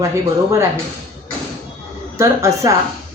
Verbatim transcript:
हे बरोबर आहे. तर असा